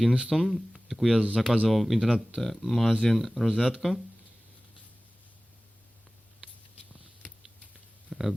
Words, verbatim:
Kingston, яку я заказував в інтернет-магазин Розетка.